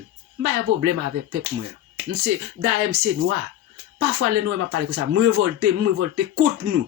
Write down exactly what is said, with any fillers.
Pas un problème avec peuple moi. C'est d'ailleurs c'est noir. Parfois les noirs m'a parlé comme ça, me révolter, me révolter contre nous.